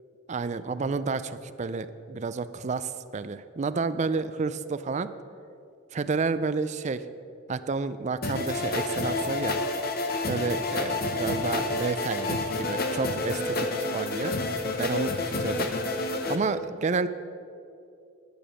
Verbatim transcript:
Aynen. O bana daha çok böyle biraz o klas böyle. Nadal böyle hırslı falan. Federer böyle şey. Hatta onun lakabı da şey Excellence ya. Böyle e, biraz daha beyefendi gibi. Çok estetik oynuyor. Ben onu görüyorum. Ama genel